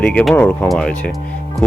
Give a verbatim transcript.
તરીકે પણ ઓળખવામાં આવે છે.